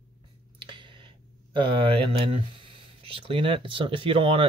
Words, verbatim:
Uh, and then just clean it. So if you don't want